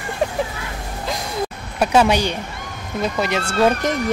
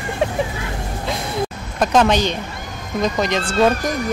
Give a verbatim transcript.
Пока мои выходят с горки.